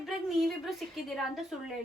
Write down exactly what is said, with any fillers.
ಇಬ್ರಿಗೆ ನೀವಿಬ್ರು ಸಿಕ್ಕಿದ್ದೀರಾ ಅಂತ ಸುಳ್ಳು ಹೇಳಿ.